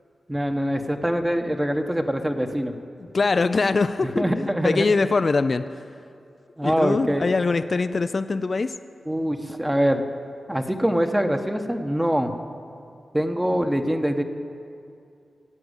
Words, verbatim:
No, no, no, exactamente el regalito se parece al vecino. Claro, claro. Pequeño y deforme también. ¿Y Ah, ok. tú? ¿Hay alguna historia interesante en tu país? Uy, a ver, así como esa graciosa, no. Tengo leyendas de